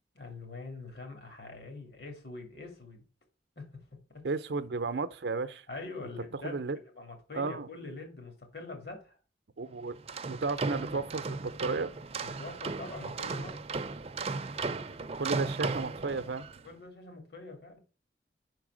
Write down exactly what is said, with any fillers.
الوان غامقه حقيقيه، اسود اسود. اسود بيبقى مطفي يا باشا. ايوه، انت بتاخد الليدات الليد. بتبقى مطفيه، اه. كل ليد مستقله بذاتها. و- وتعرف انها بتوفر في البطارية. بتوفر طبعا، بتوفر. كل ده الشاشة مطفية، فاهم. كل ده شاشه مطفيه فعلا.